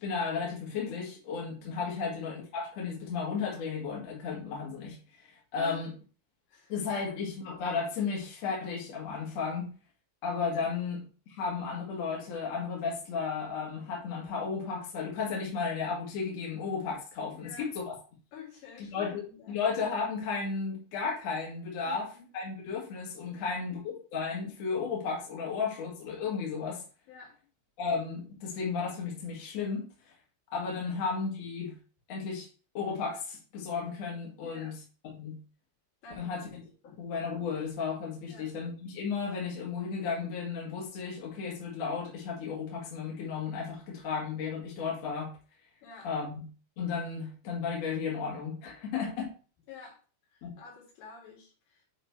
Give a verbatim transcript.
bin da relativ empfindlich und dann habe ich halt die Leute gefragt, können die das bitte mal runterdrehen? Die wollen, können, machen sie nicht. Ähm, das heißt, ich war da ziemlich fertig am Anfang, aber dann haben andere Leute, andere Westler ähm, hatten ein paar Oropax, weil du kannst ja nicht mal in der Apotheke gehen und Oropax kaufen. Es gibt sowas. Okay. Die Leute, die Leute haben keinen, gar keinen Bedarf, kein Bedürfnis und kein Bewusstsein für Oropax oder Ohrschutz oder irgendwie sowas. Ja. Ähm, deswegen war das für mich ziemlich schlimm. Aber dann haben die endlich Oropax besorgen können und ja. ähm, dann hatte ich meine Ruhe. Das war auch ganz wichtig. Ja. Dann ich immer, wenn ich irgendwo hingegangen bin, dann wusste ich, okay, es wird laut. Ich habe die Oropax immer mitgenommen und einfach getragen, während ich dort war. Ja. Ähm, und dann, dann war die Welt wieder in Ordnung. Ja, ah, das glaube ich.